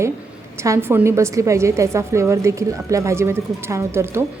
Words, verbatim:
छान फोडणी बसली पाहिजे, त्याचा फ्लेवर देखील आपल्या भाजीमध्ये खूप छान उतरतो.